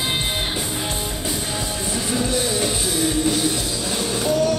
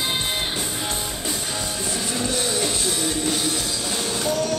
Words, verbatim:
Oh!